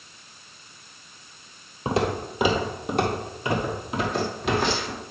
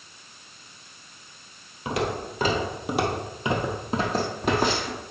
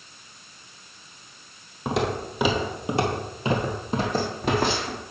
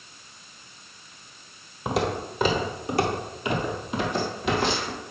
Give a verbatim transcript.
(no speech)